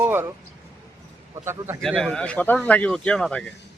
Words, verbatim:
কথাটো থাকিব কিয় নাথাকে।